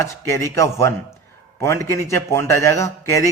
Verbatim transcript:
carry का one, point के नीचे पॉइंट आ जाएगा, कैरी